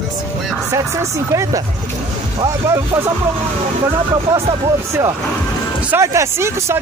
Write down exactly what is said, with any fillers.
setecentos e cinquenta? Vou fazer uma, fazer uma proposta boa pra você, ó. Sorta cinco, só